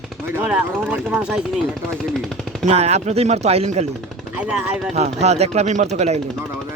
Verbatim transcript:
না আপনি তো এই মার তো আইলেন খালি হ্যাঁ হ্যাঁ দেখলাম এই মার তো খালি আইলেন